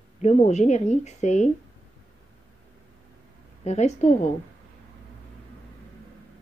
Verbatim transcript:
Le mot générique, c'est restaurant.